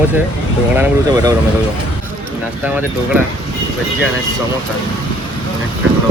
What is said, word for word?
છે ઢોકળાને બધું તો વધારે તમે કહ્યું નાસ્તામાં ઢોકળા ભજીયા અને સમોસા અને